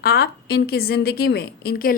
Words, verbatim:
आप इनकी ज़िंदगी में इनके